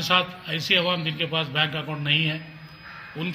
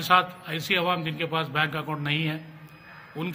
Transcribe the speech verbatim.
साथ ऐसी अवाम जिनके पास बैंक अकाउंट नहीं है उन